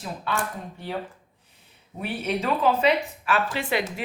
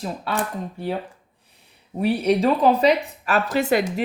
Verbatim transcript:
mission à accomplir. Oui, et donc en fait, après cette